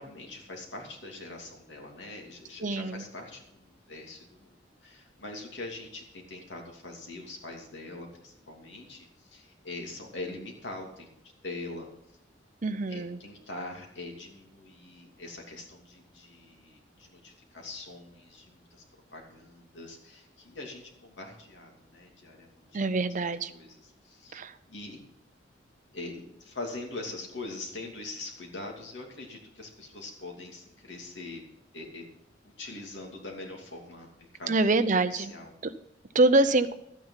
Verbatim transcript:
realmente faz parte da geração dela, né, ele já já já faz Sim. parte do universo e tudo. Mas o que a gente tem tentado fazer, os pais dela principalmente, é são é limitar o tempo de tela, é Uhum. tentar, eh, diminuir essa questão de de de notificações, de muitas propagandas, que a gente é bombardeado, né, diariamente É com muitas verdade. coisas. E, eh, fazendo essas coisas, tendo esses cuidados, eu acredito que as pessoas podem sim crescer, eh eh, utilizando da melhor forma em cada É rede verdade. social. Tu tudo assim